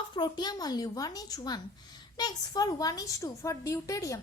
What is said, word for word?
of protium only, one each one. Next, for one each two, for deuterium